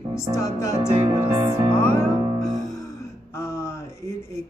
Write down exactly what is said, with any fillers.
We start that day with a smile. Uh, in a